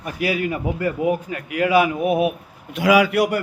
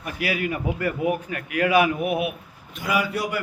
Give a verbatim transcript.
આ કેરીના બબ્બે બોક્સ ને કેળા ને ઓહો ધરાર થયો ભાઈ